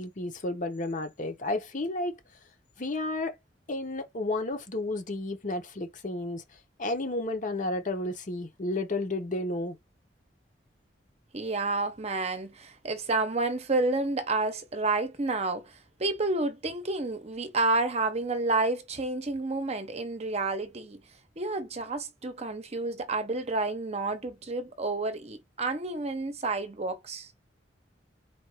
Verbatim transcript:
peaceful but dramatic. I feel like we are in one of those deep Netflix scenes. Any moment a narrator will see, little did they know. Yeah, man. If someone filmed us right now, people would thinking we are having a life-changing moment. In reality, we are just too confused adult trying not to trip over e- uneven sidewalks.